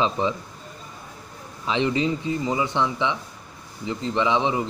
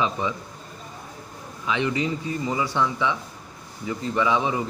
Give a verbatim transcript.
पर आयोडीन की मोलर सांद्रता जो कि बराबर होगी